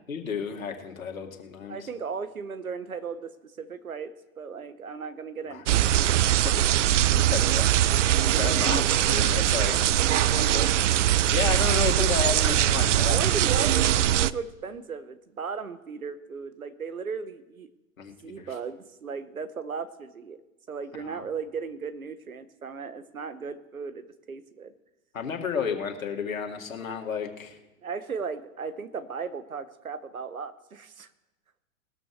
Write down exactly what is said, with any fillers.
You do act entitled sometimes. I think all humans are entitled to specific rights, but like I'm not gonna get into it. Yeah, I don't really think I have any much. I don't think it's so expensive. It's bottom feeder food. Like they literally eat sea bugs. Like that's what lobsters eat. So like you're not really getting good nutrients from it. It's not good food. It just tastes good. I've never really went there, to be honest. I'm not like... Actually, like, I think the Bible talks crap about lobsters.